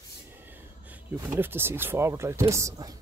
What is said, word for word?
You can lift the seats forward like this.